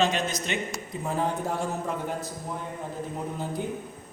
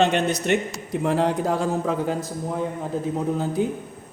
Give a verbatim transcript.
rangkaian listrik, di mana kita akan memperagakan semua yang ada di modul nanti.